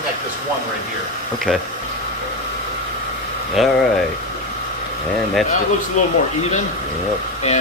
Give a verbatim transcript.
Like this one right here. Okay. All right. And that's that looks a little more even. Yep. And